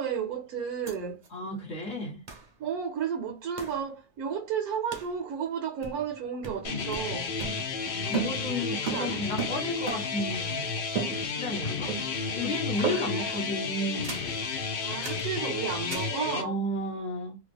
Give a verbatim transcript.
요거트. 아 그래? 어 그래서 못 주는 거야. 요거트 사와줘. 그거보다 건강에 좋은 게 어딨어. 이거는 그거 금방 꺼질 것 같은데 시간이 안 가. 우리는 우유를 안 먹거든. 아 학교에서 우유 안 먹어? 어.